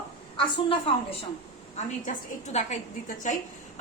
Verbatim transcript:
As-Sunnah foundation আমি just একটু দেখাই দিতে চাই।